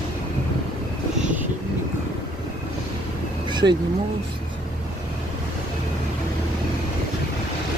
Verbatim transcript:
Silnik. Przedni most.